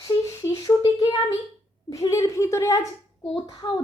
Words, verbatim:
সেই শিশুটিকে আমি ভিড়ের ভিতরে আজ কোথাও